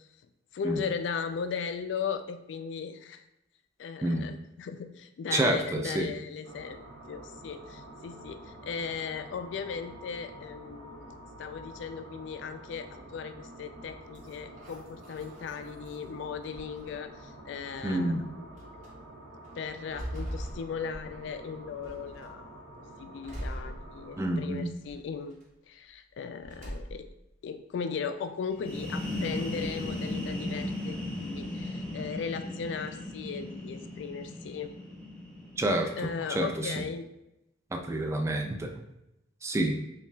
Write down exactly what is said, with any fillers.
fungere da modello e quindi, ehm, Mh. dare Certo, sì. dare l'esempio, sì, sì, sì. Ehm, ovviamente, ehm, stavo dicendo quindi anche attuare queste tecniche comportamentali di modeling, ehm Mh. per appunto stimolare in loro la possibilità di Mh-mh. esprimersi in ehm, e e come dire, o comunque di apprendere modalità diverse di, ehm, relazionarsi e di esprimersi. Certo, Ehm, certo, sì. okay. Aprire la mente. Sì.